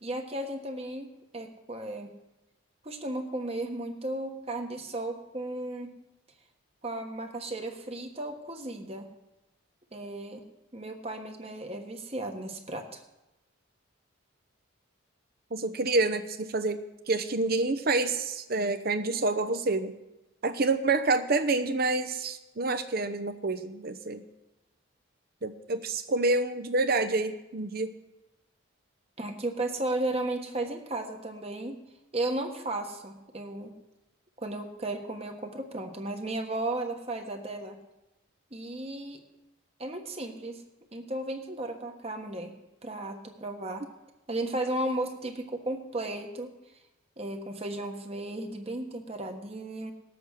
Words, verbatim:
E aqui a gente também é, é, costuma comer muito carne de sol com, com a macaxeira frita ou cozida. É, meu pai mesmo é, é viciado nesse prato. Mas eu queria, né, conseguir fazer, porque acho que ninguém faz é, carne de sol igual você, né? Aqui no mercado até vende, mas não acho que é a mesma coisa. Deve ser. Eu, eu preciso comer um de verdade aí um dia. Aqui o pessoal geralmente faz em casa também. Eu não faço. Eu, quando eu quero comer, eu compro pronto. Mas minha avó, ela faz a dela. E é muito simples. Então vem embora pra cá, mulher, pra tu provar. A gente faz um almoço típico completo, é, com feijão verde, bem temperadinho.